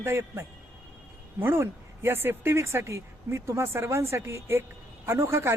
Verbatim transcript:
येत नाही. म्हणून या सेफ्टी वीकसाठी मी तुम्हा सर्वांसाठी एक अनोखा कार्य